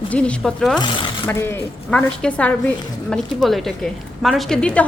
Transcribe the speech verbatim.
জিনিসপত্র মানে মানুষকে সার্ভিস মানে কি বলে এটাকে মানুষকে দিতে